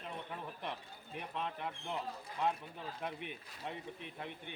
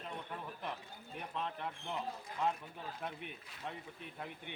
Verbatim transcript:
અઠ્ઠાણું સત્તર બે પાંચ આઠ દસ બાર પંદર અઢાર વીસ બાવીસ પચીસ અઠાવીસ ત્રીસ